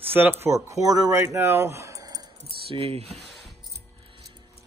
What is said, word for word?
Set up for a quarter right now. Let's see.